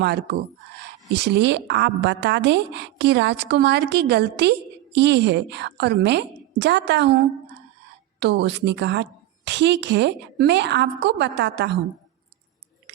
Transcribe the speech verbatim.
कुमार को। इसलिए आप बता दें कि राजकुमार की गलती ये है और मैं जाता हूँ। तो उसने कहा ठीक है, मैं आपको बताता हूँ।